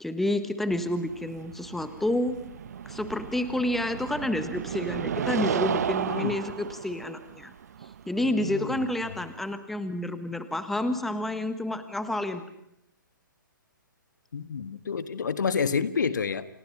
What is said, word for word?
Jadi kita disuruh bikin sesuatu, seperti kuliah itu kan ada skripsi kan, ya kita disuruh bikin mini skripsi anaknya. Jadi di situ kan kelihatan anak yang benar-benar paham sama yang cuma ngafalin. Hmm, itu, itu itu masih S M P itu ya?